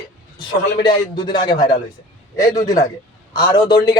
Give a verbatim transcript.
Social মিডিয়ায় দুদিন আগে ভাইরাল হয়েছে, এই দুদিন আগে। আরও দণ্ডি